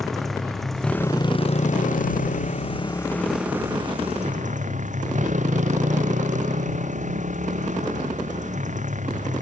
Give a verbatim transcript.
(no speech)